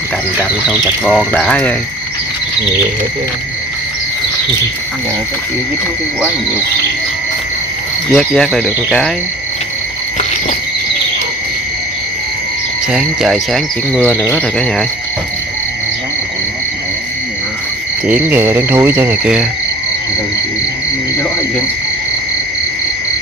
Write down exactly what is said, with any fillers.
cành cành không chặt con đã ghê. Nhiều hết chứ. Giờ cái kia dính cái quá nhiều. Vét vét lại được một cái. Sáng trời sáng chuyển mưa nữa rồi cả nhà. Chuyển kìa đang thui cho ngày kia.